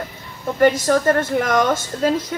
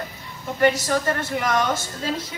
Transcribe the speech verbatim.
Ο περισσότερος λαός δεν είχε